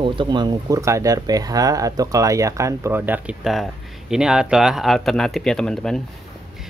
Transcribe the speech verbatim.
untuk mengukur kadar pH atau kelayakan produk kita. Ini adalah alternatif ya teman-teman.